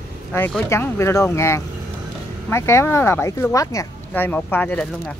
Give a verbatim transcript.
Đây có trắng Vinado một ngàn. Máy kéo đó là bảy ki lô oát nha. Đây một pha gia đình luôn nè.